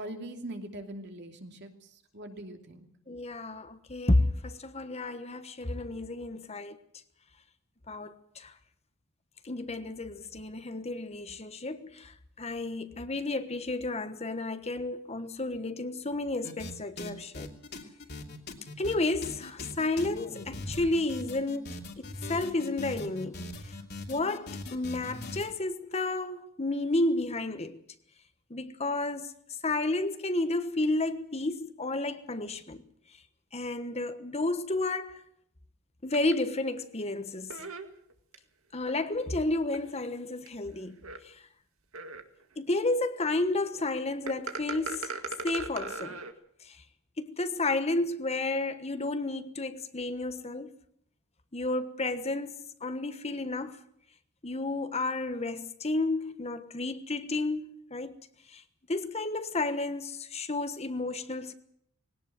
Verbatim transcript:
Always negative in relationships. What do you think? Yeah, okay. First of all, yeah, you have shared an amazing insight about independence existing in a healthy relationship. I, I really appreciate your answer, and I can also relate in so many aspects that you have shared. Anyways, silence actually isn't itself isn't the enemy. What matters is the meaning behind it. Because silence can either feel like peace or like punishment. And uh, those two are very different experiences. Uh, let me tell you when silence is healthy. There is a kind of silence that feels safe also. It's the silence where you don't need to explain yourself. Your presence only feel enough. You are resting, not retreating, right? This kind of silence shows emotional